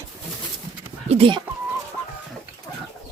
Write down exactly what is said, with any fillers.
Іди.